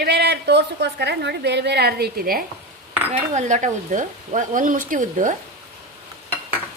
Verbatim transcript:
ಬೇರೆ ಬೇರೆ ತೋರ್ಸೋಕ್ಕೋಸ್ಕರ ನೋಡಿ ಬೇರೆ ಬೇರೆ ಅರ್ದು ಇಟ್ಟಿದೆ. ನೋಡಿ ಒಂದು ಲೋಟ ಉದ್ದು, ಒಂದು ಮುಷ್ಟಿ ಉದ್ದು,